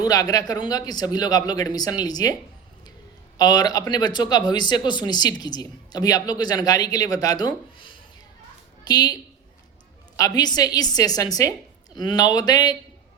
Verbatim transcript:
जरूर आग्रह करूंगा कि सभी लोग आप लोग एडमिशन लीजिए और अपने बच्चों का भविष्य को सुनिश्चित कीजिए। अभी आप लोग को जानकारी के लिए बता दूं कि अभी से इस सेशन से नवोदय